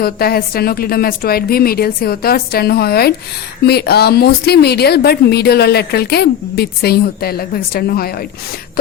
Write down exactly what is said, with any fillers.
होता है, स्टेनोक्लीडोमास्टोइड भी मीडियल से होता है और स्टेनोहयोइड मोस्टली मीडियल बट मीडियल और लेटरल के बीच से ही होता है लगभग स्टेनोहयोइड।